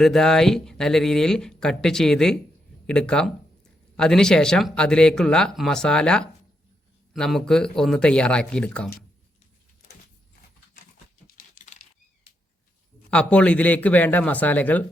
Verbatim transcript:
ചെറുതായി നല്ല രീതിയിൽ കട്ട് ചെയ്ത് എടുക്കാം. അതിനുശേഷം അതിലേക്കുള്ള മസാല നമുക്ക് ഒന്ന് തയ്യാറാക്കി എടുക്കാം. അപ്പോൾ ഇതിലേക്ക് വേണ്ട മസാലകൾ